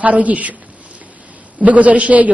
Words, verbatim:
فرایش شد. به گزارش